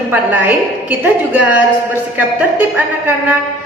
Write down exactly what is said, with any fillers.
tempat lain, kita juga harus bersikap tertib anak-anak.